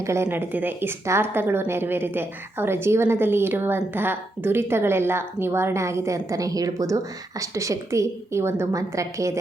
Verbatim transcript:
ಗಳೇ ನಡೀತಿದೆ. ಇಷ್ಟಾರ್ಥಗಳು ನೆರವೇರಿದೆ. ಅವರ ಜೀವನದಲ್ಲಿ ಇರುವಂತಹ ದುರಿತಗಳೆಲ್ಲ ನಿವಾರಣೆ ಆಗಿದೆ ಅಂತಲೇ ಹೇಳ್ಬೋದು. ಅಷ್ಟು ಶಕ್ತಿ ಈ ಒಂದು ಮಂತ್ರಕ್ಕೆ ಇದೆ.